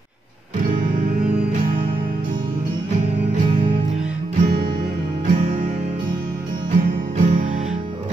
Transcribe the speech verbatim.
(no speech)